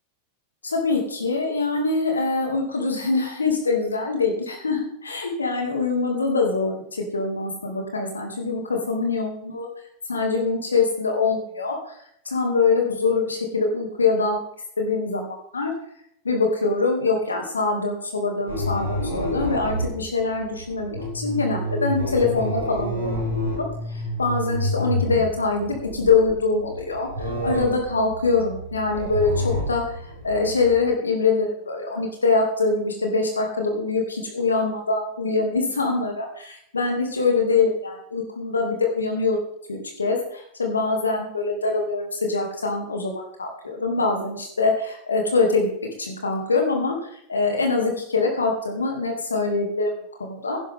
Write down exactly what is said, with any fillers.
Tabii ki, yani, eee, uyku düzeni hiç de güzel değil. Yani, uyumada da zorluk çekiyorum aslına bakarsan. Çünkü bu kafamın yoğunluğu sadece gün içerisinde olmuyor. Tam böyle huzurlu bir şekilde uykuya dalmak istediğim zamanlar bir bakıyorum, yok yani sağa dön, sola dön, sağa dön, sola dön ve artık bir şeyler düşünmemek için genelde de hani telefonda falan oluyorum. Bazen işte on ikide yatağa gidip ikide uyuduğum oluyor. Arada kalkıyorum. Yani, böyle çok da, eee, şeylere hep imrenirim böyle on ikide yattığı gibi işte beş dakikada uyuyup hiç uyanmadan uyuyan insanlara. Ben hiç öyle değilim yani. Uykumda bir de uyanıyorum iki üç kez. İşte bazen böyle daralıyorum sıcaktan, o zaman kalkıyorum. Bazen işte, eee, tuvalete gitmek için kalkıyorum ama, eee, en az iki kere kalktığımı net söyleyebilirim bu konuda.